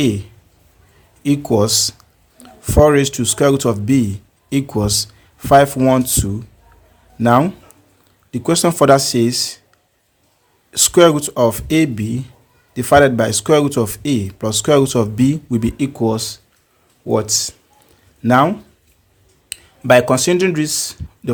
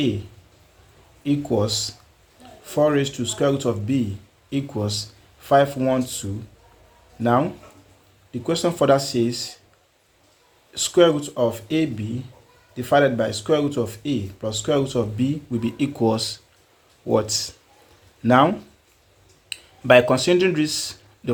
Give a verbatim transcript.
A equals four raised to square root of B equals five hundred twelve. Now, the question further says square root of A B divided by square root of A plus square root of B will be equals what? Now, by considering this, the